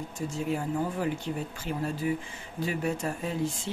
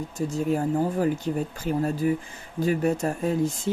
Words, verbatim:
Je te dirais un envol qui va être pris. On a deux, deux bêtes à ailes ici.